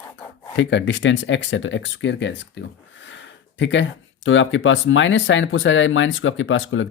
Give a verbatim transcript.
ठीक है, distance x है तो एक्स स्क्वायर कह सकते हो। ठीक है, तो आपके पास माइनस साइन पूछा जाए, माइनस को आपके पास को लग